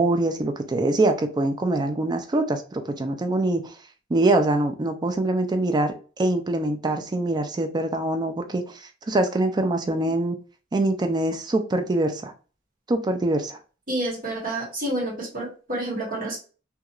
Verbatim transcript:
y lo que te decía, que pueden comer algunas frutas, pero pues yo no tengo ni, ni idea, o sea, no, no puedo simplemente mirar e implementar sin mirar si es verdad o no, porque tú sabes que la información en, en internet es súper diversa, súper diversa. Sí, es verdad. Sí, bueno, pues por, por ejemplo, con respecto